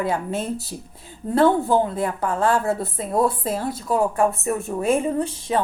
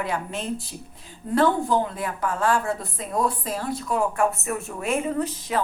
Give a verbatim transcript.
não vão ler a palavra do Senhor sem antes colocar o seu joelho no chão.